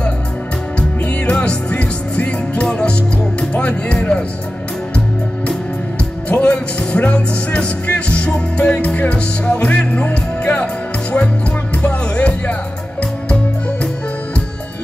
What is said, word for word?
Miras distinto a las compañeras. Todo el francés que supe y que sabré nunca fue culpa de ella.